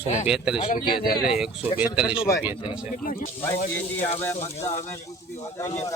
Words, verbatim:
એકસો બેતાલીસ રૂપિયા છે, એકસો બેતાલીસ રૂપિયા થશે.